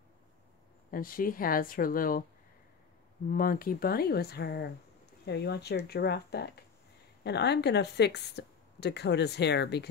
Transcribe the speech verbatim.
And she has her little monkey bunny with her. Here, you want your giraffe back? And I'm going to fix Dakota's hair because